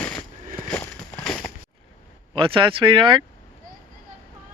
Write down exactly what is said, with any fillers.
What's that, sweetheart?